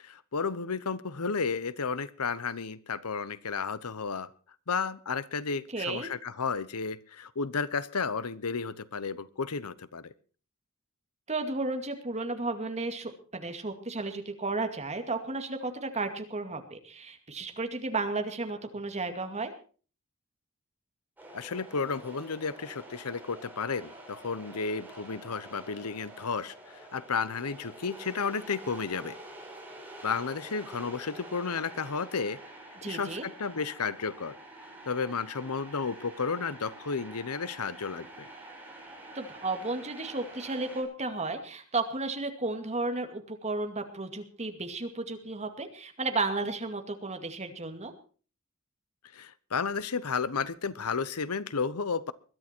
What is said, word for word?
বড় ভূমিকম্প হলে এতে অনেক প্রাণহানি, তারপর অনেকের আহত হওয়া বা আরেকটা যে ওকে। সমস্যাটা হয় যে উদ্ধার কাজটা অনেক দেরি হতে পারে এবং কঠিন হতে পারে। তো ধরুন যে পুরোনো ভবনে স মানে শক্তিশালী যদি করা যায়, তখন আসলে কতটা কার্যকর হবে? বিশেষ করে যদি বাংলাদেশের মতো কোনো জায়গা হয়? আসলে পুরোনো ভবন যদি আপনি শক্তিশালী করতে পারেন, তখন যে ভূমিধস বা বিল্ডিং এর ধস আর প্রাণহানির ঝুঁকি সেটা অনেকটাই কমে যাবে। বাংলাদেশের ঘনবসতিপূর্ণ এলাকা হওয়াতে জি, এই জি। সংস্কারটা বেশ কার্যকর। তবে মানসম্পন্ন উপকরণ আর দক্ষ ইঞ্জিনিয়ারের সাহায্য লাগবে। তো ভবন যদি শক্তিশালী করতে হয়, তখন আসলে কোন ধরনের উপকরণ বা প্রযুক্তি বেশি উপযোগী হবে? মানে বাংলাদেশের মতো কোনো দেশের জন্য? বাংলাদেশে ভালো মাটিতে ভালো সিমেন্ট, লৌহ ও পা-